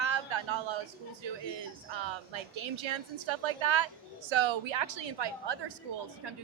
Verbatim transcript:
have that not a lot of schools do is um, like game jams and stuff like that. So we actually invite other schools to come do